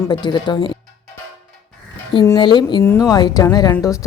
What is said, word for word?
പറ്റിയത് കേട്ടോ. ഇന്നലെയും ഇന്നും ആയിട്ടാണ് രണ്ട് ദിവസത്തെ